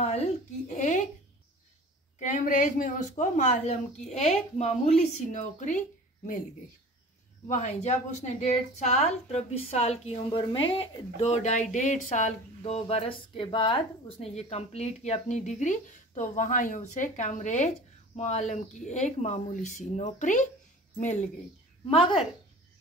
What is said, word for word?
कि एक कैम्ब्रिज में उसको मालूम की एक मामूली सी नौकरी मिल गई। वहीं जब उसने डेढ़ साल चौबीस साल की उम्र में दो ढाई डेढ़ साल दो बरस के बाद उसने ये कंप्लीट की अपनी डिग्री, तो वहाँ ही उसे कैम्ब्रिज मालूम की एक मामूली सी नौकरी मिल गई। मगर